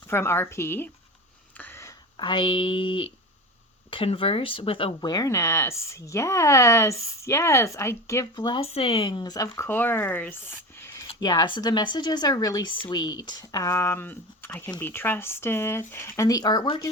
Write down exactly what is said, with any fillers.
from R P. I converse with awareness. Yes, yes. I give blessings, of course. Yeah, so the messages are really sweet. Um, I can be trusted. And the artwork is